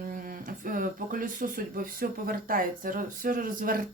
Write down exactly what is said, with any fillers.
по колесу судьби все повертається, все розвертається.